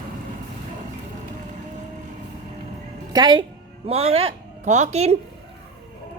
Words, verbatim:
ไก่มองแล้วขอกิน